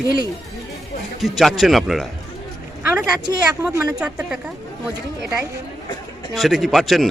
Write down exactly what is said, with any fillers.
হিলি। কি চাচ্ছেন আপনারা? আমরা চাচ্ছি একমত মানে চুয়াত্তর টাকা মজুরি, এটাই। সেটা কি পাচ্ছেন না?